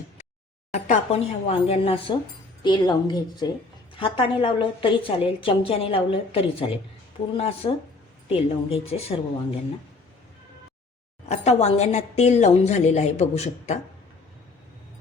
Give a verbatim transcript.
आता आपण ह्या वांग्यांना असं तेल लावून घ्यायचं आहे. हाताने लावलं तरी चालेल, चमच्याने लावलं तरी चालेल. पूर्ण असं तेल लावून घ्यायचं आहे सर्व वांग्यांना. आता वांग्यांना तेल लावून झालेलं आहे, बघू शकता.